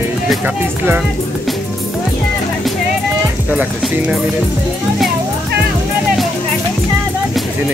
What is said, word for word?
de Capistla. Está la cecina, miren.